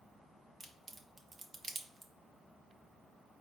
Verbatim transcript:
(no speech)